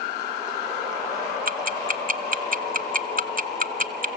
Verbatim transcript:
(no speech)